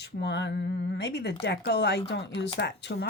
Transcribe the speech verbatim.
one, maybe the Deco. I don't use that too much.